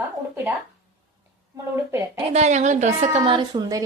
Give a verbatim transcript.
ഉടുപ്പിടാം നമ്മൾ ഉടുപ്പിടട്ടെ. ഇതാ ഞങ്ങൾ ഡ്രസ്സൊക്കെ മാറി സുന്ദരി